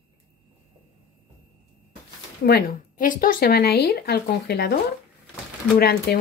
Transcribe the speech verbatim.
Bueno, estos se van a ir al congelador durante un